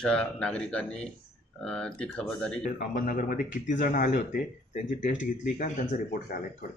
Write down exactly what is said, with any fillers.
नागरिकांनी ती खबरदारी। अहमदनगरमध्ये किती जण आले होते, त्यांची टेस्ट घेतली का, त्यांचा रिपोर्ट काय आला थोडं